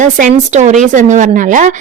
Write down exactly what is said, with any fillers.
Sen stories എന്ന് പറഞ്ഞാൽ